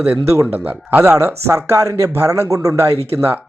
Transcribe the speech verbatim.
എന്തുകൊണ്ടെന്നാൽ അതാണ് സർക്കാരിൻ്റെ ഭരണം കൊണ്ടുണ്ടായിരിക്കുന്ന